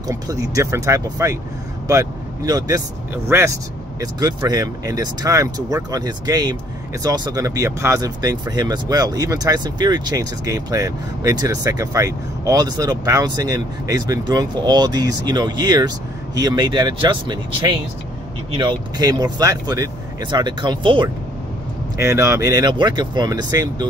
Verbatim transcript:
completely different type of fight. But, you know, this rest is good for him, and this time to work on his game, it's also going to be a positive thing for him as well. Even Tyson Fury changed his game plan into the second fight. All this little bouncing and he's been doing for all these, you know, years, he made that adjustment. He changed, you know, became more flat-footed and started to come forward. And um, it ended up working for him. And the same,